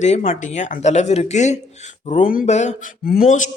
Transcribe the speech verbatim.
மாட்டீங்க. அந்த அளவிற்கு ரொம்ப மோஸ்ட்